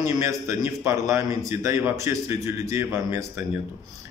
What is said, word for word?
место ни в парламенте, да и вообще среди людей вам места нету.